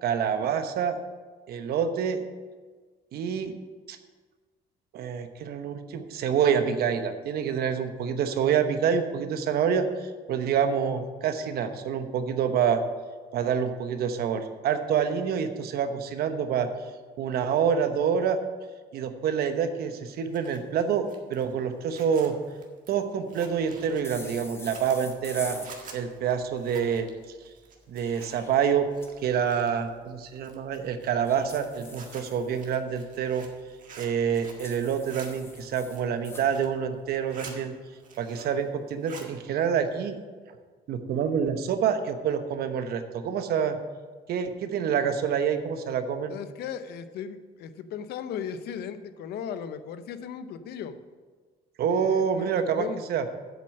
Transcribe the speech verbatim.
calabaza, elote y... Eh, ¿qué era lo último? Cebolla picadita. Tiene que tener un poquito de cebolla picada y un poquito de zanahoria, pero digamos casi nada, solo un poquito para darle un poquito de sabor. Harto aliño y esto se va cocinando para una hora, dos horas. Y después la idea es que se sirve en el plato, pero con los trozos todos completos y enteros y grandes, digamos, la papa entera, el pedazo de, de zapallo, que era, ¿cómo se llama? El calabaza, el, un trozo bien grande entero, eh, el elote también, que sea como la mitad de uno entero también, para que sea bien contundente. En general aquí los tomamos en la sopa y después los comemos el resto. ¿Cómo se, qué, qué tiene la cazuela ahí y cómo se la comen? Es que estoy, estoy pensando y es idéntico, ¿no? A lo mejor sí hacen un platillo. Oh, mira, capaz que sea.